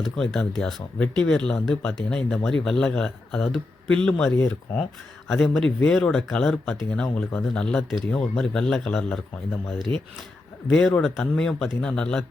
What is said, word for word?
அதுக்கும் இதுதான் வித்தியாசம். வெட்டி வேரில் வந்து பார்த்திங்கன்னா இந்த மாதிரி வெள்ளை க அதாவது பில்லு மாதிரியே இருக்கும். அதே மாதிரி வேரோட கலர் பார்த்திங்கன்னா உங்களுக்கு வந்து நல்லா தெரியும், ஒரு மாதிரி வெள்ளை கலரில் இருக்கும். இந்த மாதிரி வேரோட தன்மையும் பார்த்திங்கன்னா நல்லா